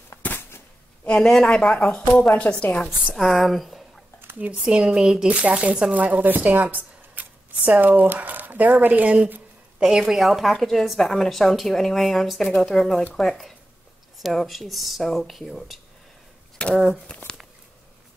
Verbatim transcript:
And then I bought a whole bunch of stamps. Um, you've seen me destacking some of my older stamps. So they're already in the Avery Elle packages, but I'm going to show them to you anyway. I'm just going to go through them really quick. So she's so cute. Her